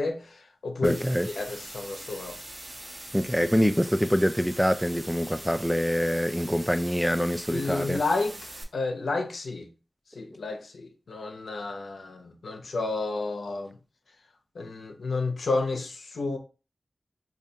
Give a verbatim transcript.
oppure okay. Adesso sono da solo. Ok, quindi questo tipo di attività tendi comunque a farle in compagnia, non in solitaria? Like, uh, like sì, sì, like sì. Non, uh, non c'ho, non c'ho nessun